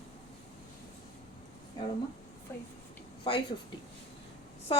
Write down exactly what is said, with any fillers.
எவ்வளோமா? Five fifty five fifty